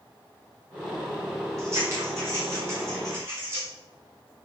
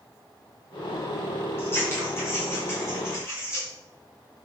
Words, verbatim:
(no speech)